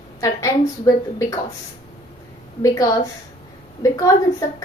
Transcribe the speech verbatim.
that ends with because. Because because it's a